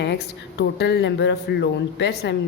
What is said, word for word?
Next, total number of lone pairs. I'm